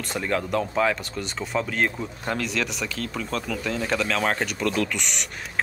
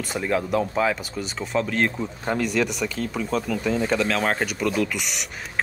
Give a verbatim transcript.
tá ligado? Downpipe, as coisas que eu fabrico. Camiseta, essa aqui por enquanto não tem, né? Que é da minha marca de produtos